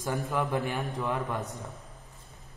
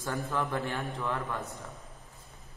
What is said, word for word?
Sunflower, बनियान, ज्वार, बाजरा।